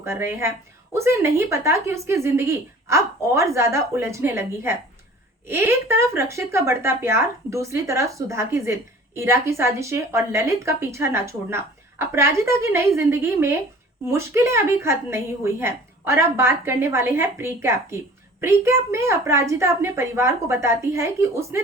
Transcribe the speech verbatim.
कर रहे हैं। उसे नहीं पता कि उसकी जिंदगी अब और ज्यादा उलझने लगी है। एक तरफ रक्षित का बढ़ता प्यार, दूसरी तरफ सुधा की जिद, इरा की साजिशें और ललित का पीछा न छोड़ना। अपराजिता की नई जिंदगी में मुश्किलें अभी खत्म नहीं हुई हैं और अब बात करने वाले हैं प्री कैप की। प्री कैप में अपराजिता अपने परिवार को बताती है कि उसने